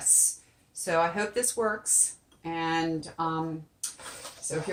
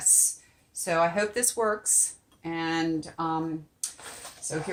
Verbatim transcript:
So I hope this works. And um, so here